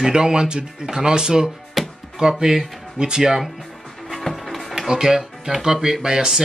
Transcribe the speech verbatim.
If you don't want to, you can also copy with your, okay, you can copy by yourself.